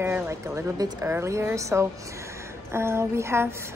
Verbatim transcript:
like a little bit earlier, so uh, we have